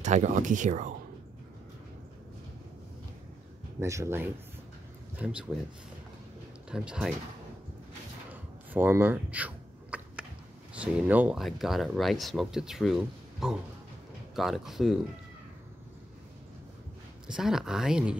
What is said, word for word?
Tiger Akihiro. Measure length times width times height. Former. So you know I got it right, smoked it through. Boom. Got a clue. Is that an I and a